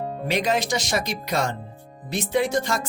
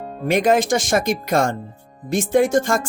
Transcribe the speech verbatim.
Megastar Shakib Khan. বিস্তারিত থাকছে